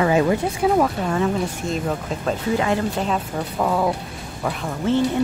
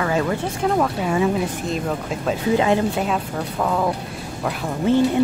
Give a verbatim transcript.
Alright, we're just going to walk around. I'm going to see real quick what food items they have for fall or Halloween in